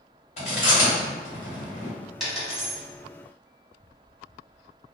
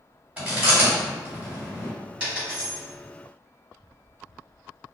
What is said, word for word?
(no speech)